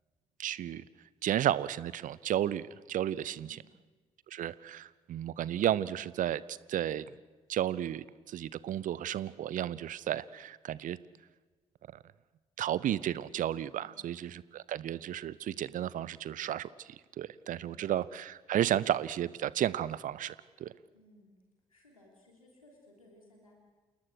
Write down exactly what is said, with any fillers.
去减少我现在这种焦虑焦虑的心情。就是，嗯，我感觉要么就是在在焦虑自己的工作和生活，要么就是在感觉，呃，逃避这种焦虑吧。所以就是感觉就是最简单的方式就是刷手机，对。但是我知道还是想找一些比较健康的方式，对。